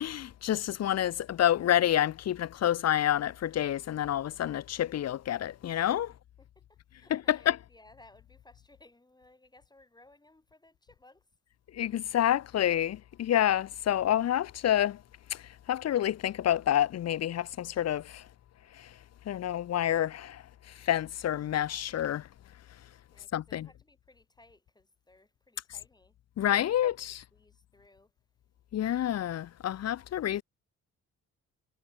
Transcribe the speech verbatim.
Just as one is about ready, I'm keeping a close eye on it for days, and then all of a sudden a chippy will get it, you know? Yeah, that would be frustrating. Like, I guess we're growing them for the chipmunks. Exactly. Yeah, so I'll have to have to really think about that and maybe have some sort of, I don't know, wire fence or mesh or Yeah, because they something. have to be pretty tight because they're pretty tiny. It's hard to Right? squeeze through. Yeah, I'll have to